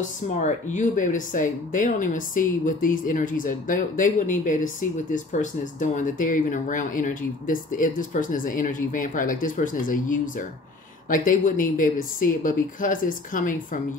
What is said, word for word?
smart, you'll be able to say, they don't even see what these energies are. They, they wouldn't even be able to see what this person is doing, that they're even around energy. This, if this person is an energy vampire, like this person is a user. Like they wouldn't even be able to see it. But because it's coming from